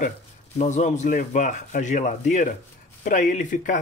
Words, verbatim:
Nós vamos levar a geladeira para ele ficar